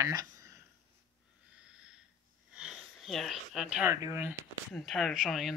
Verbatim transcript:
Yeah, I'm tired of doing, I'm tired of showing in